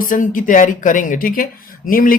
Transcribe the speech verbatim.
की तैयारी करेंगे, ठीक है। निम्नलिखित